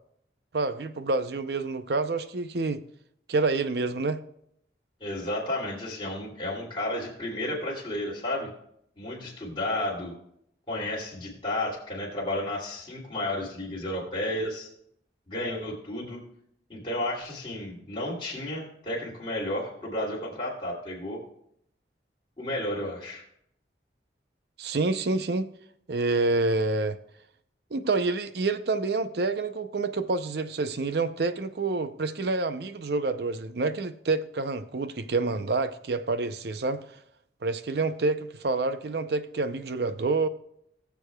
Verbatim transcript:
para vir para o Brasil mesmo, no caso, acho que, que, que era ele mesmo, né? Exatamente, assim, é um, é um cara de primeira prateleira, sabe? Muito estudado, conhece de tática, né? Trabalhou nas cinco maiores ligas europeias, ganhou tudo. Então eu acho que assim, não tinha técnico melhor para o Brasil contratar. Pegou o melhor, eu acho. Sim, sim, sim. É, Então, e ele, e ele também é um técnico, como é que eu posso dizer para você assim? Ele é um técnico, parece que ele é amigo dos jogadores. Ele não é aquele técnico carrancudo que quer mandar, que quer aparecer, sabe? Parece que ele é um técnico que falaram que ele é um técnico que é amigo do jogador.